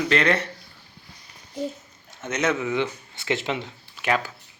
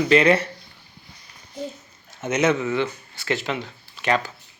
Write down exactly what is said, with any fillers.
ಬೇರೆ ಅದೆಲ್ಲ ಅದು ಸ್ಕೆಚ್ ಪೆನ್ ಕ್ಯಾಪ್